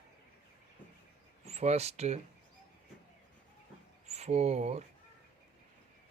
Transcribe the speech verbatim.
first four